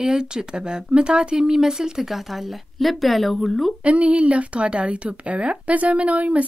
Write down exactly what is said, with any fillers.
የእጅ ጥበብ ምታት የሚመስል ትጋት አለ። ልብ ያለው ሁሉ እነዚህ ለፍቶ አዳሪ ኢትዮጵያውያን በዘመናዊ